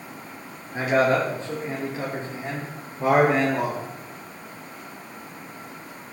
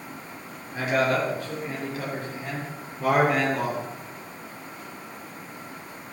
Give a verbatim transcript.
I got up and shook Andy Tucker's hand, hard and long.